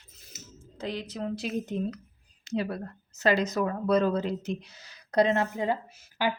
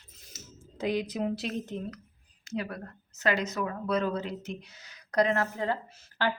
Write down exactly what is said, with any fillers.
तर याची उंची घेते मी, हे बघा साडे सोळा बरोबर येते, कारण आपल्याला आठ